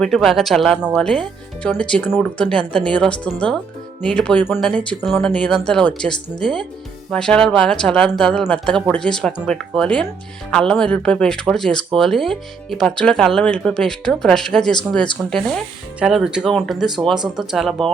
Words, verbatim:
పెట్టి బాగా చల్లారనివ్వాలి. చూడండి చికెన్ ఉడుకుతుంటే ఎంత నీరు వస్తుందో, నీళ్ళు పోయకుండానే చికెన్లో ఉన్న నీరంతా ఇలా వచ్చేస్తుంది. మసాలాలు బాగా చల్లారిన తర్వాత మెత్తగా పొడి చేసి పక్కన పెట్టుకోవాలి. అల్లం వెల్లుల్లిపాయ పేస్ట్ కూడా చేసుకోవాలి. ఈ పచ్చళ్ళకి అల్లం వెల్లుల్లిపాయ పేస్ట్ ఫ్రెష్గా చేసుకుని వేసుకుంటేనే చాలా రుచిగా ఉంటుంది, సువాసనతో చాలా బాగుంటుంది.